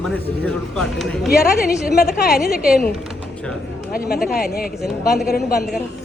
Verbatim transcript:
ਮਨੇ ਸਿੱਧੇ ਥੋੜਾ ਘੱਟ ਨਹੀਂ ਯਾਰ ਅਜੇ ਨਹੀਂ ਮੈਂ ਦਿਖਾਇਆ ਨਹੀਂ ਜੇ ਕਿਸੇ ਨੂੰ ਅੱਛਾ ਅੱਜ ਮੈਂ ਦਿਖਾਇਆ ਨਹੀਂ ਹੈਗਾ ਕਿਸੇ ਨੂੰ ਬੰਦ ਕਰੋ ਇਹਨੂੰ ਬੰਦ ਕਰੋ